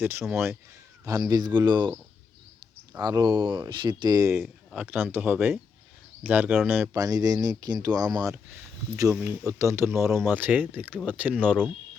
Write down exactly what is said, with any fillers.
শীতের সময় ধান বীজগুলো আরও শীতে আক্রান্ত হবে, যার কারণে পানি দেয়নি। কিন্তু আমার জমি অত্যন্ত নরম আছে, দেখতে পাচ্ছেন নরম,